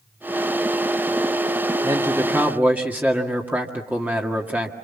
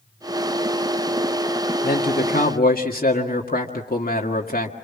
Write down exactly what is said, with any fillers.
Then to the cowboy she said in her practical, matter-of-fact